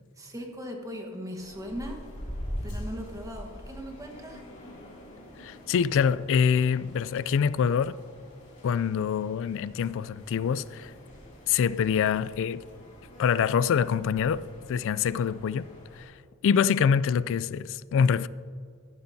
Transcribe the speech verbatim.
Seco de pollo, me suena, pero no lo he probado. ¿Por qué no me cuentas? Sí, claro. Eh, verás, aquí en Ecuador, cuando en, en tiempos antiguos se pedía eh, para el arroz de acompañado, decían seco de pollo. Y básicamente lo que es es un refresco